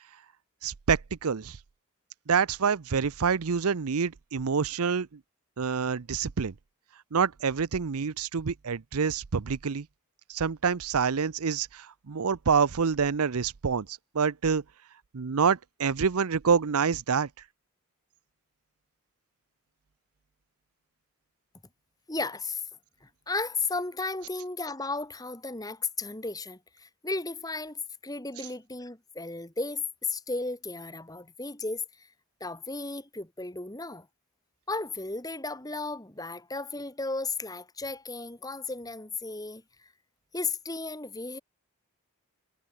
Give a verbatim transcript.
spectacle. That's why verified user need emotional uh, discipline. Not everything needs to be addressed publicly. Sometimes silence is more powerful than a response, but uh, not everyone recognize that. Yes, I sometimes think about how the next generation will define credibility. Will they still care about wages the way people do now? Or will they develop better filters like checking consistency, history, and behavior?